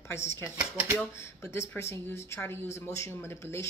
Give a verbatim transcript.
Pisces, Cancer, Scorpio. But this person use try to use emotional manipulation